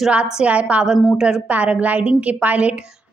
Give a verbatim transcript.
गुजरात से आए power motor paragliding के पायलट